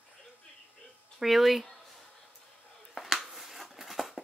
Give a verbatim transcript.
Really?